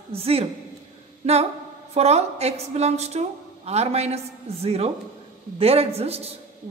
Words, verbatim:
zero. Now for all x belongs to r minus zero, there exists